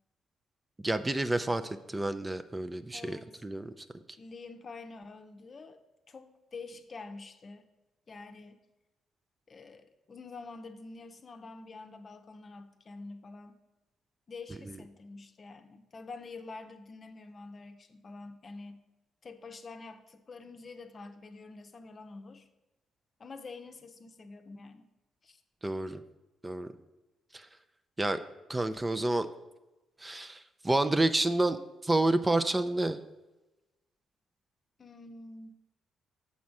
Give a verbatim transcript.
Ya, biri vefat etti. Ben de öyle bir şey Evet. hatırlıyorum sanki. Liam Payne öldü. Çok değişik gelmişti. Yani e, uzun zamandır dinliyorsun, adam bir anda balkondan attı kendini falan. Hı Değişik hı. hissettirmişti yani. Tabii ben de yıllardır dinlemiyorum One Direction falan. Yani tek başlarına yaptıkları müziği de takip ediyorum desem yalan olur. Ama Zayn'in sesini seviyordum yani. Doğru, doğru. Ya kanka, o zaman One Direction'dan favori parçan ne? Hmm.